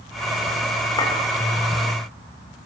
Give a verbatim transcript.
(no speech)